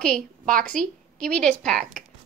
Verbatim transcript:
Okay, Boxy, give me this pack.